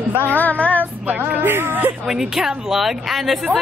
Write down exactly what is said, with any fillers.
Bahamas. Oh my God. When you can't vlog. And this is the